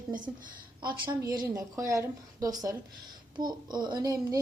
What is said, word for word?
etmesin. Akşam yerine koyarım dostlarım. Bu önemli